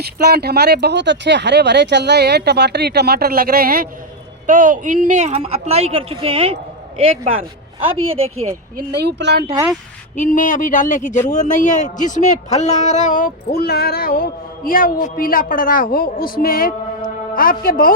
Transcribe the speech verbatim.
Plant हमारे बहुत अच्छे हरे भरे चल रहे हैं, टमाटर ही टमाटर लग रहे हैं। तो इनमें हम अप्लाई कर चुके हैं एक बार। अब ये देखिए ये न्यू प्लांट है, इनमें अभी डालने की ज़रूरत नहीं है। जिसमें फल ना आ रहा हो, फूल ना आ रहा हो या वो पीला पड़ रहा हो, उसमें आपके बहुत